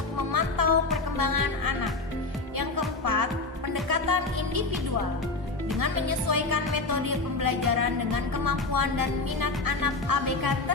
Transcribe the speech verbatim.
memantau perkembangan anak. Yang keempat, pendekatan individual dengan menyesuaikan metode pembelajaran dengan kemampuan dan minat anak A B K